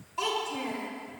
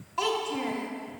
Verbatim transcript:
Enter.